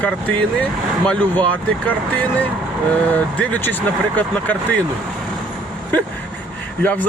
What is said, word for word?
картини, малювати картини, дивлячись, наприклад, на картину. Я взагалі